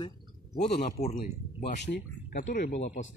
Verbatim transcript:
водонапорной башни, которая была построена